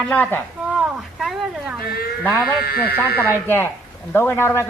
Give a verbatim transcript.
आणला होता काय शांताबाई ते दोघं नवरा